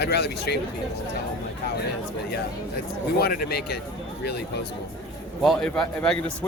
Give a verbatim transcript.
I'd rather be straight with people and tell them like how it is, but yeah, it's, we wanted to make it really postable. Well, if I if I could just switch